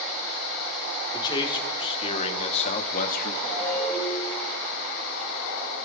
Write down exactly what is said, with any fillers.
Chase steering a southwestern.